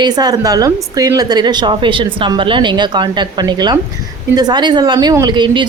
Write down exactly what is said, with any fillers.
ப்ரைஸாக இருந்தாலும் ஸ்க்ரீனில் தெரிகிற ஷாப் ஃபேஷன்ஸ் நம்பரில் நீங்கள் காண்டாக்ட் பண்ணிக்கலாம். இந்த சாரீஸ் எல்லாமே உங்களுக்கு இண்டிவிஜுவல்